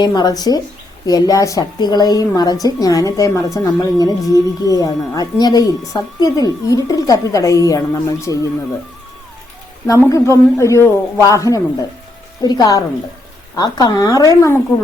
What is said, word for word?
മറച്ച് എല്ലാ ശക്തികളെയും മറച്ച് ജ്ഞാനത്തെ മറച്ച് നമ്മളിങ്ങനെ ജീവിക്കുകയാണ്. അജ്ഞതയിൽ, സത്യത്തിൽ, ഇരുട്ടിൽ തപ്പി തടയുകയാണ് നമ്മൾ ചെയ്യുന്നത്. നമുക്കിപ്പം ഒരു വാഹനമുണ്ട്, ഒരു കാറുണ്ട്. ആ കാറേ നമുക്കുള്ളൂ.